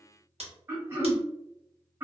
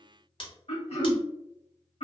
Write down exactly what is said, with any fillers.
(no speech)